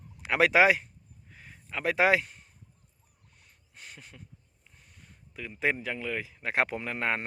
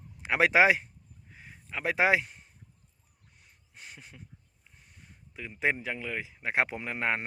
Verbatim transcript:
Àใบเตยอ่ะใบเตย ตื่นเต้นจังเลยนะครับผมนานๆ